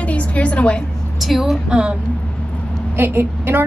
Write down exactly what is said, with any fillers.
These peers in a way to, um, it, it, in order